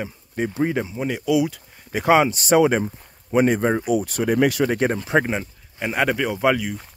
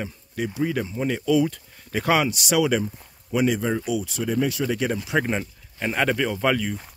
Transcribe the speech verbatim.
They breed them when they're old. They can't sell them when they're very old, so they make sure they get them pregnant and add a bit of value